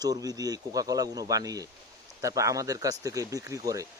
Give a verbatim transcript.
চর্বি দিয়ে কোকা কোলাগুলো বানিয়ে তারপর আমাদের কাছ থেকে বিক্রি করে